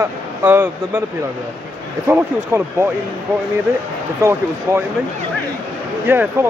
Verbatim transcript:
Uh, the millipede over there. It felt like it was kind of biting, biting me a bit. It felt like it was biting me. Yeah, it felt like